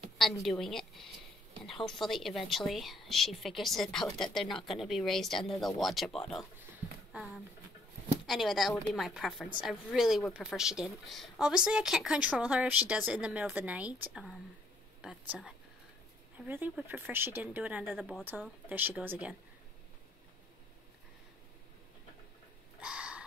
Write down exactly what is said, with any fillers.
undoing it. And hopefully, eventually, she figures it out that they're not going to be raised under the water bottle. Um, anyway, that would be my preference. I really would prefer she didn't. Obviously, I can't control her if she does it in the middle of the night. Um, but uh, I really would prefer she didn't do it under the bottle. There she goes again.